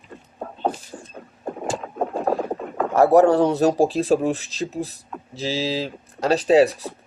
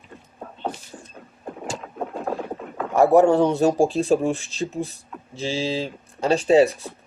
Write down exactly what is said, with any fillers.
Agora nós vamos ver um pouquinho sobre os tipos de anestésicos.